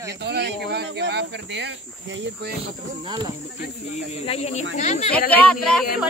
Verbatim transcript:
Que toda vez que va, que va a perder, de ahí pueden patrocinarla. La Jenny es como